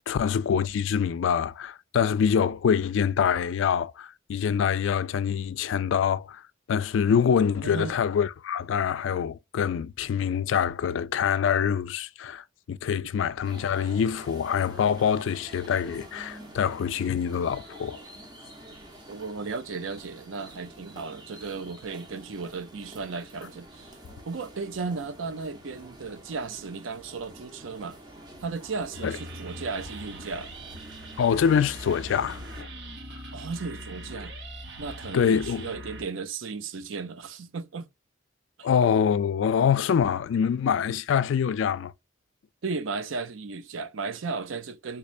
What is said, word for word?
算是国际知名吧，但是比较贵，一件大衣要一件大衣要将近一千刀。但是如果你觉得太贵的话，当然还有更平民价格的 Canada Goose，你可以去买他们家的衣服，还有包包这些带给带回去给你的老婆。我我了解了解，那还挺好的，这个我可以根据我的预算来调整。不过，诶，加拿大那边的驾驶，你刚刚说到租车嘛，它的驾驶是左驾还是右驾？哦，这边是左驾。哦，这里左驾，那可能需要一点点的适应时间了。哦哦，是吗？你们马来西亚是右驾吗？对，马来西亚是右驾，马来西亚好像是跟